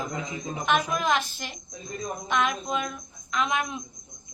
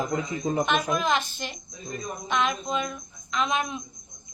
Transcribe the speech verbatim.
তারপরে কি করলো? তারপরে আসছে, তারপর আমার